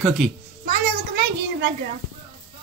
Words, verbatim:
Cookie. Mama, look at my junior bug girl.